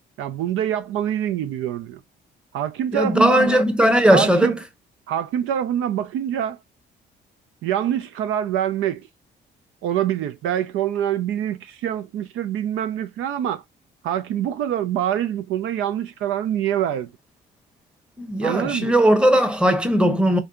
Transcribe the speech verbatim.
Yani bunu da yapmalıydın gibi görünüyor. Hakim Ya daha önce bir tane yaşadık. Hakim, hakim tarafından bakınca yanlış karar vermek olabilir. Belki onu yani bilir kişi yanıltmıştır bilmem ne falan ama hakim bu kadar bariz bir konuda yanlış kararı niye verdi? Ya Anladın şimdi mı? orada da hakim dokunulmaz